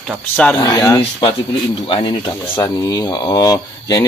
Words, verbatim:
Udah besar nah, nih ya. Ini sepatu kulit indukan ini udah ya. besar nih. Oh, yang ini